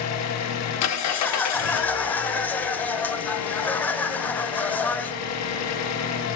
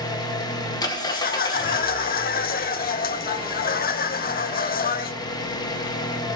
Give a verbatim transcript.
Sorry.